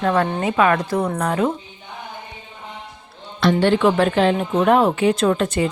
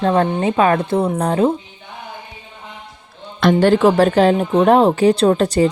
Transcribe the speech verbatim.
అవన్నీ పాడుతూ ఉన్నారు. అందరి కొబ్బరికాయలను కూడా ఒకే చోట చేర్చి